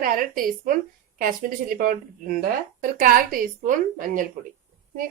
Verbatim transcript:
അര teaspoon Kashmiri chilli powder ഇട്ടിട്ടുണ്ട്. ഒരു കാൽ ടീസ്പൂൺ മഞ്ഞൾപ്പൊടി. ഇനി